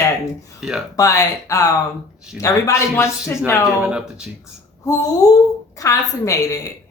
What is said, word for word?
Manhattan. Yeah. But um, not, everybody wants she's, to she's know not giving up the cheeks. Who consummated